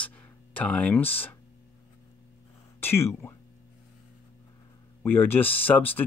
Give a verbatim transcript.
times two. We are just substituting